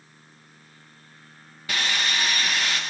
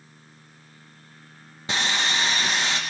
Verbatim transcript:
(no speech)